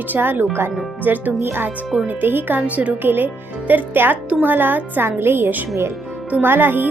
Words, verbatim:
च्या लोकांनो, जर तुम्ही आज कोणतेही काम सुरू केले तर त्यात तुम्हाला चांगले यश मिळेल. तुम्हालाही